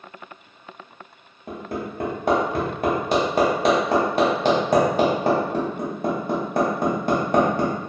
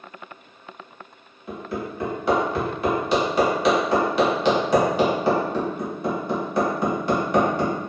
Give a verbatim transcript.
(no speech)